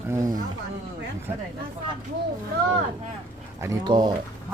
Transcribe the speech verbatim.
อืมครับอันนี้ก็